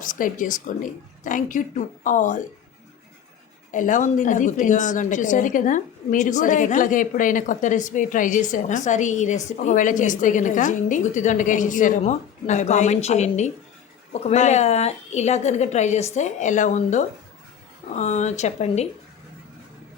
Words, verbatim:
Subscribe చేసుకోండి. Thank you to all. ఎలా ఉంది చూసారు కదా, మీరు కూడా ఇట్లాగా ఎప్పుడైనా కొత్త రెసిపీ ట్రై చేశారా? సరే, ఈ రెసిపీ ఒకవేళ చేస్తే కనుక గుత్తి దొండకాయ చేసారేమో నాకు కామెంట్ చేయండి. ఒకవేళ ఇలా కనుక ట్రై చేస్తే ఎలా ఉందో చెప్పండి.